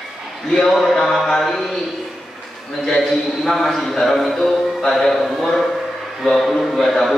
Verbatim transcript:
Beliau pertama kali menjadi imam Masjidil Haram itu pada umur dua puluh dua tahun.